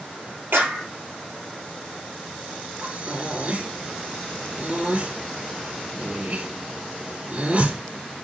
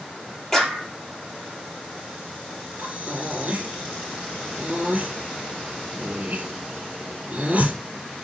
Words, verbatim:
(no speech)